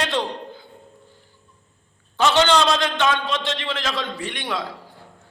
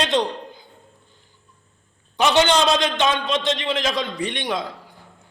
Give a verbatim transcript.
তো কখনো আমাদের দাম্পত্য জীবনে যখন ফিলিং হয়